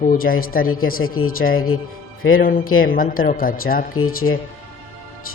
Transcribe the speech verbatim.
पूजा इस तरीके से की जाएगी। फिर उनके मंत्रों का जाप कीजिए।